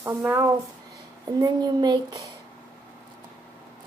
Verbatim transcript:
a mouth, and then you make